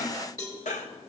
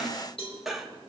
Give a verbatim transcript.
(no speech)